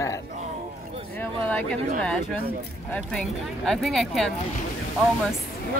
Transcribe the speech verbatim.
Yeah, well, I can imagine. I think I think I can almost